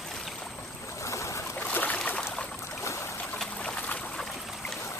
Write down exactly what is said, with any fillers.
(no speech)